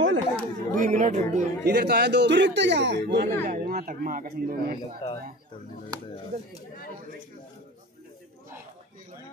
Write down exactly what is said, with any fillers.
दो मिनट रुक दो इधर तो आया दो तू रुक तो जा वहां तक मां कसम दो मिनट लगता है